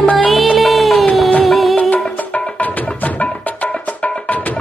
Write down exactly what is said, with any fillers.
மயிலே